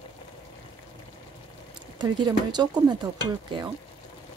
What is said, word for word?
들기름을 조금만 더 부을게요.